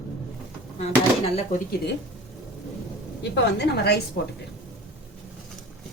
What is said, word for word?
தண்ணி நல்லா கொதிக்குது. இப்போ வந்து நம்ம ரைஸ் போட்டுக்கலாம்.